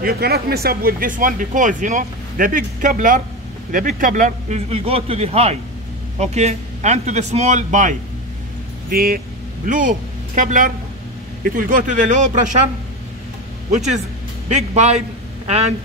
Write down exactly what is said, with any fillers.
You cannot mess up with this one because you know the big coupler, the big coupler will go to the high, okay, and to the small pipe. The blue coupler, it will go to the low pressure, which is big pipe and